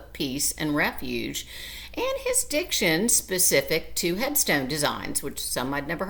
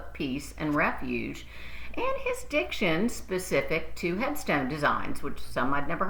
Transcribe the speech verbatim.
peace and refuge, and his diction specific to headstone designs, which some I'd never